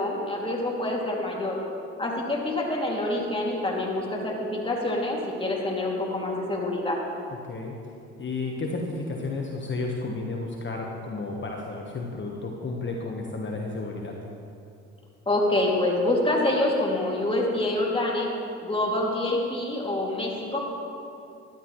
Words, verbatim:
el riesgo puede ser mayor. Así que fíjate en el origen y también busca certificaciones si quieres tener un poco más de seguridad. Ok. ¿Y qué certificaciones o sellos conviene buscar como para saber si un producto cumple con estándares de seguridad? Ok, pues busca sellos como U S D A Organic, Global G A P o México